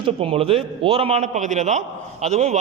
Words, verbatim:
துப்பும் பொழுது ஓரமான பகுதியில் தான் அதுவும்